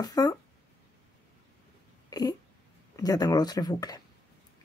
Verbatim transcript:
y ya tengo los tres bucles.